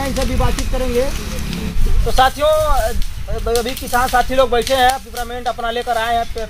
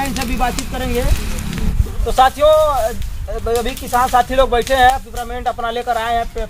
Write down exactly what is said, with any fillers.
इनसे भी बातचीत करेंगे। तो साथियों, अभी किसान साथी लोग बैठे हैं, पिपरामेंट अपना लेकर आए हैं